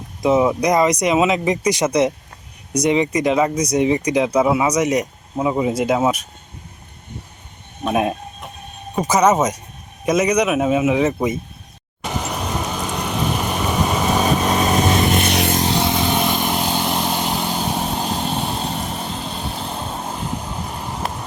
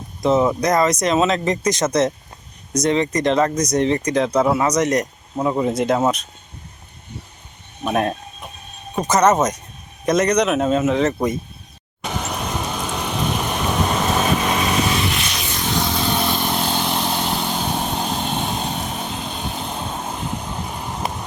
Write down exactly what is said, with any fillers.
তো দেখা হয়েছে এমন এক ব্যক্তির সাথে, যে ব্যক্তিটা ডাক দিছে এই ব্যক্তিটা তারও না যাইলে মনে করেন যেটা আমার মানে খুব খারাপ হয়। কে লেগে জানো না, আমি আপনাদের কই